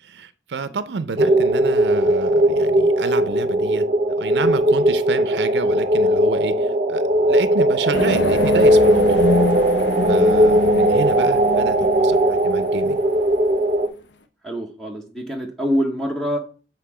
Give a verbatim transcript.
فطبعًا بدأت إن أنا يعني ألعب اللعبة ديّة، أي نعم ما كنتش فاهم حاجة ولكن اللي هو إيه، آآ لقيتني ب شغّال، لقيتني دايس في الموضوع. فمن هنا بقى بدأت القصة بتاعتي مع الgaming. حلو خالص، دي كانت أول مرّة